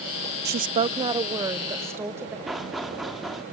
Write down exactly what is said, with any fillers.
She spoke not a word, but stole to bed.